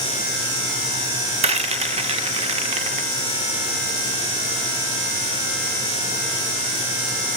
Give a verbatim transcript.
(no speech)